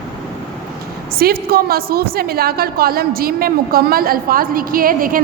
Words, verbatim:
सिफ्त को मसूफ से मिलाकर कॉलम जीम में मुकम्मल अल्फाज लिखिए। देखें